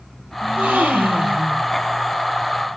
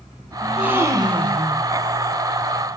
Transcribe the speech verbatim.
(no speech)